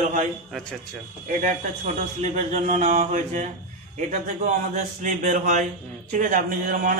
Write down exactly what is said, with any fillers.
হয়। আচ্ছা আচ্ছা, এটা একটা ছোট স্লিপের জন্য নেওয়া হয়েছে, এটা থেকেও আমাদের স্লিপ বের হয়। ঠিক আছে, আপনি যদি মনে